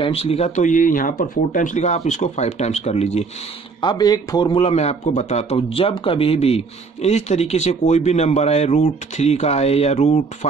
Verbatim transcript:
Times लिखा तो ये यहाँ पर फोर टाइम्स लिखा, आप इसको फाइव टाइम्स कर लीजिए। अब एक फॉर्मूला मैं आपको बताता हूँ, जब कभी भी इस तरीके से कोई भी नंबर आए, रूट थ्री का आए या रूट